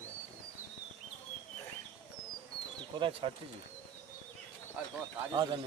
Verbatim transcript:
কোথায় ছাড়তেছি আর